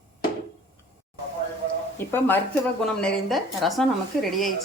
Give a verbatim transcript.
இப்போ மருத்துவ குணம் நிறைந்த ரசம் நமக்கு ரெடி ஆயிடுச்சு.